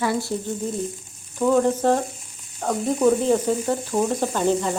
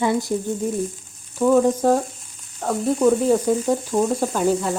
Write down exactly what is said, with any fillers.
छान शिजू दिली. थोडंसं अगदी कोरडी असेल तर थोडंसं पाणी घाला.